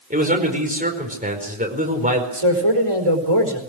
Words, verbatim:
It was under these circumstances that little Violet... Sir Ferdinando Gorgia